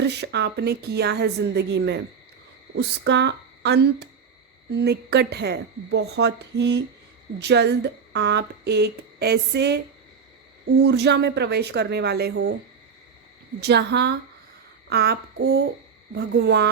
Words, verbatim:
संघर्ष आपने किया है ज़िंदगी में उसका अंत निकट है। बहुत ही जल्द आप एक ऐसे ऊर्जा में प्रवेश करने वाले हो जहाँ आपको भगवान